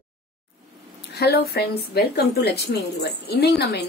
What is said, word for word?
Hello friends, welcome to Lakshmi Indian World. இன்னைக்கு நம்ம